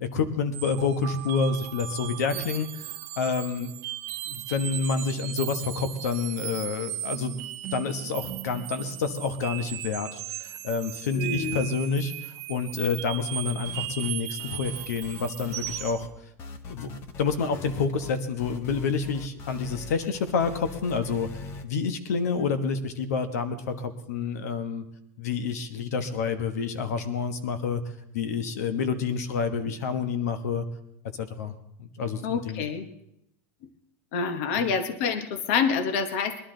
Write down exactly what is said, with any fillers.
Equipment-Vocalspur, also ich will jetzt so wie der klingen. Ähm, wenn man sich an sowas verkopft, dann, äh, also, dann, ist es auch gar, dann ist das auch gar nicht wert, ähm, finde ich persönlich. Und äh, da muss man dann einfach zum nächsten Projekt gehen, was dann wirklich auch, wo, da muss man auch den Fokus setzen, wo will, will ich mich an dieses Technische verkopfen, also wie ich klinge, oder will ich mich lieber damit verkopfen, ähm, wie ich Lieder schreibe, wie ich Arrangements mache, wie ich äh, Melodien schreibe, wie ich Harmonien mache, et cetera. Also so die. Okay. Aha, ja, super interessant. Also das heißt,